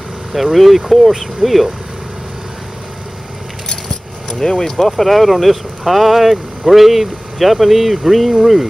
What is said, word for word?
that really coarse wheel. And then we buff it out on this high grade Japanese green roux.